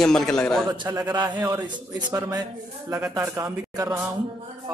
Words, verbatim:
बन के लग रहा है, बहुत अच्छा लग रहा है और इस, इस पर मैं लगातार काम भी कर रहा हूँ।